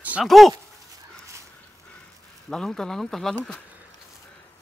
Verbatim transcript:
Làm cô. Lao lung ta, lao lung ta, lao lung ta.